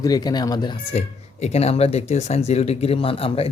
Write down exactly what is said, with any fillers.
Degree এখানে আমাদের আছে। এখানে আমরা দেখতে চাই জিরো ডিগ্রি মান আমরা